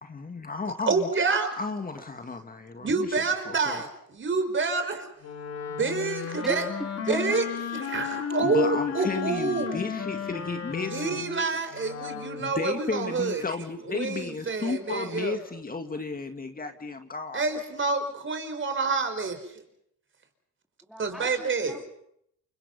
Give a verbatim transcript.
I don't, I don't, oh, yeah. I don't want to call no name, bro. You, you better die. You better. Big, that big. But I'm telling you, this shit finna get messy. You know they what, finna be so messy. They being super messy over there in their goddamn garden. Hey, Smoke, Queen wanna holler at you. Cause baby,